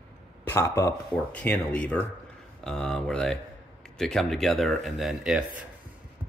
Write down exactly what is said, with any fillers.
pop-up or cantilever, uh, where they, they come together, and then if